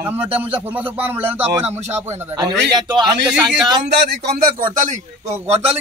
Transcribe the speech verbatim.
number time मुझे फॉर्मा से पान मिला तो आपको ना मुझे आप हो ना देखो ये तो हम ये कम दाद कम दाद करताली करताली